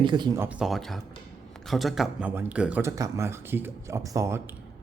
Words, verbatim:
นี่คือ King of Swords ครับเขาจะกลับมาวันเกิดเขาจะกลับมา King of Swords